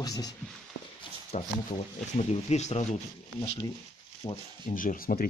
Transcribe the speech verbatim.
Здесь. Так, а ну-ка вот, вот смотри, вот видишь, сразу вот нашли вот инжир, смотри.